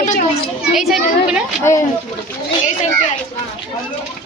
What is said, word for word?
এই সাইড ঢুকবে না এই সাইড